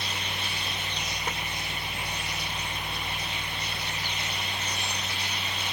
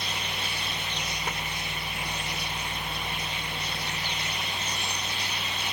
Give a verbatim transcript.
(no speech)